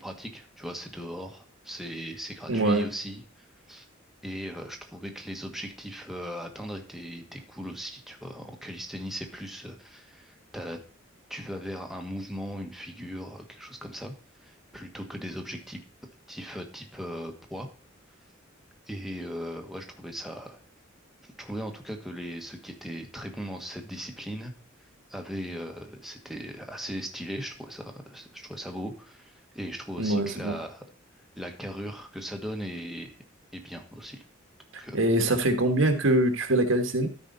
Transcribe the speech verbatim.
pratique, tu vois, c'est dehors, c'est c'est gratuit Ouais. aussi. Et euh, je trouvais que les objectifs euh, à atteindre étaient, étaient cool aussi, tu vois. En calisthénie, c'est plus, euh, t'as- tu vas vers un mouvement, une figure, euh, quelque chose comme ça, plutôt que des objectifs type, type euh, poids. Et euh, ouais, je trouvais ça, je trouvais en tout cas que les, ceux qui étaient très bons dans cette discipline avaient, euh, c'était assez stylé, je trouvais ça, je trouvais ça beau. Et je trouve aussi Ouais, que c'est vrai. la, la carrure que ça donne est, est bien aussi. Donc, euh, Et ça fait combien que tu fais la calisthénie?